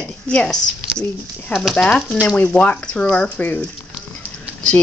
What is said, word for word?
Yes, we have a bath and then we walk through our food.